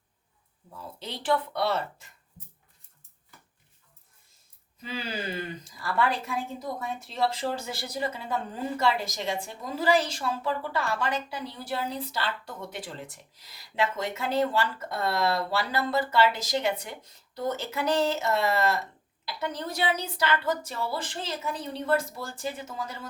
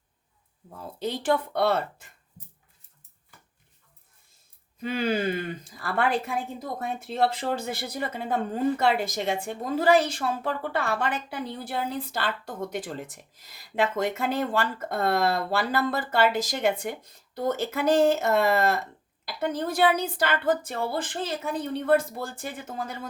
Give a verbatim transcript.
Wow, eight of earth. হুম আবার এখানে কিন্তু ওখানে থ্রি অফ শোর্টস এসেছিল, এখানে দ্য মুন কার্ড এসে গেছে। বন্ধুরা এই সম্পর্কটা আবার একটা নিউ জার্নি স্টার্ট তো হতে চলেছে। দেখো এখানে ওয়ান ওয়ান নাম্বার কার্ড এসে গেছে, তো এখানে একটা নিউ জার্নি স্টার্ট হচ্ছে। অবশ্যই এখানে ইউনিভার্স বলছে যে তোমাদের মধ্যে